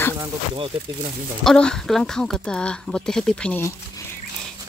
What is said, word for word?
Ôi đó, găng thau cả ta một tay hết bị phải này.